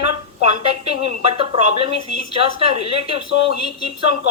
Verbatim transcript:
not contacting him, but the problem is he's just a relative, so he keeps on